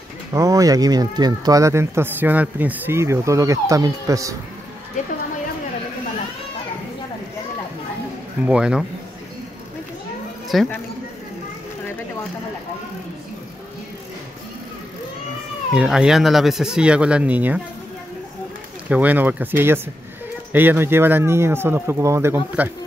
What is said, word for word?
Oh, y aquí miren, tienen toda la tentación al principio, todo lo que está a mil pesos. De esto vamos a ir a poner para la niña para limpiarle las manos. Bueno. ¿Sí? De repente cuando estamos en la calle. Miren, ahí anda la pececilla con las niñas. Qué bueno, porque así ella, se, ella nos lleva a las niñas y nosotros nos preocupamos de comprar.